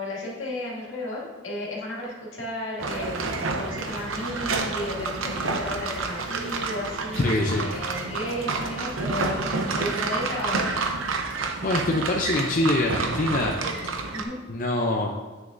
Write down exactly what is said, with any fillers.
La gente a mi alrededor eh, es buena para escuchar eh, música más indie, de compositores alternativos, Sí, así, sí. eh, inglés, por ejemplo, pero me gusta ahora. Bueno, es que me parece que en Chile y Argentina Ujú. no.